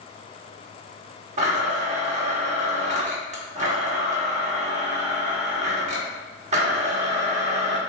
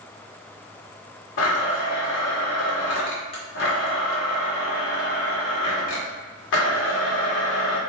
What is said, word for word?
(no speech)